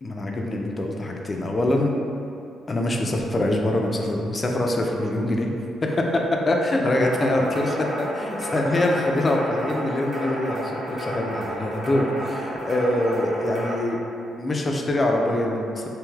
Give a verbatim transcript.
ما انا عاجبني ان انت قلت حاجتين. اولا انا مش مسافر اعيش بره، انا مسافر مسافر اصرف مليون جنيه راجع تاني على طول. ثانيا خلينا واقعيين، مليون جنيه مش مش هجمع على دول. آه يعني مش هشتري عربيه مثلا.